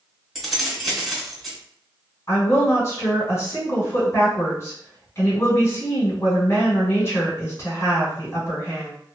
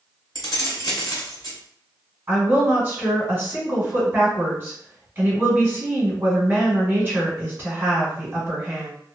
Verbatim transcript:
I will not stir a single foot backwards, and it will be seen whether man or nature is to have the upper hand.